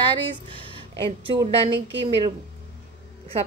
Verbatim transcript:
శారీస్ చూడడానికి మీరు